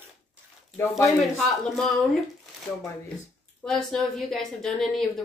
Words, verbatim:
Don't buy Flamin' these. Hot lemon. Don't buy these. Let us know if you guys have done any of the